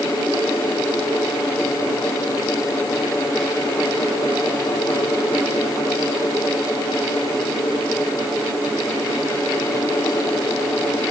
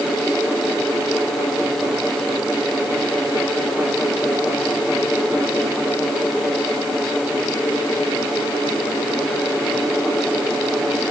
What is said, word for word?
(no speech)